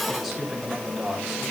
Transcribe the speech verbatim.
scooping among the dogs.